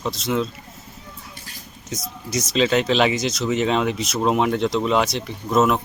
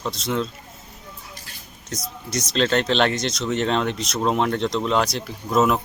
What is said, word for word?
কত সুন্দর ডিসপ্লে টাইপের লাগিয়েছে ছবি, যেখানে আমাদের বিশ্ব ব্রহ্মাণ্ডে যতগুলো আছে গ্রহ